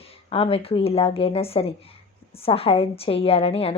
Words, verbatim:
ఆమెకు ఇలాగైనా సరే సహాయం చేయాలని అను